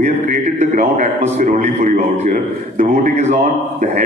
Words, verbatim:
We have created the ground atmosphere only for you out here. The voting is on. The head